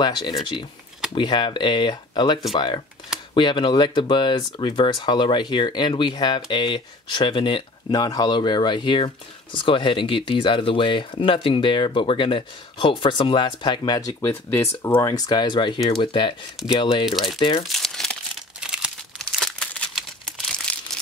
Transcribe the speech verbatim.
Flash Energy. We have a Electivire. We have an Electabuzz reverse holo right here, and we have a Trevenant non-holo rare right here. So let's go ahead and get these out of the way. Nothing there, but we're gonna hope for some last pack magic with this Roaring Skies right here with that Gallade right there.